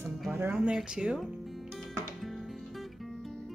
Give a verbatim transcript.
some butter on there too.